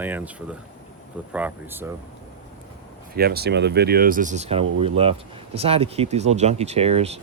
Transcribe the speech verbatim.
plans for the for the property. So if you haven't seen my other videos, this is kind of what we left. Decided to keep these little junky chairs.